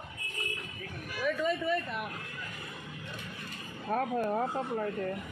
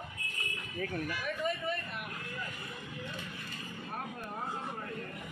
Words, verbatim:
एक minute wait wait wait half half up light है।